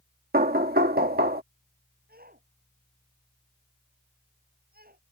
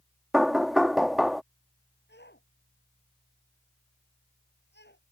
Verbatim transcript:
(no speech)